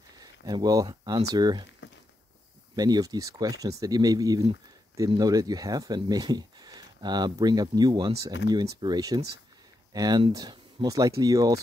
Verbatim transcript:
and will answer many of these questions that you maybe even didn't know that you have, and maybe uh, bring up new ones and new inspirations. And most likely you also